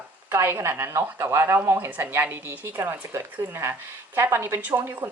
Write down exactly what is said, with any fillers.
ไกลขนาดนั้นเนาะแต่ว่าเรามองเห็นสัญญาณดีๆที่กำลังจะเกิดขึ้นนะคะแค่ตอนนี้เป็นช่วงที่คุณ